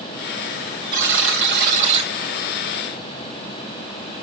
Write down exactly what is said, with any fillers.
(no speech)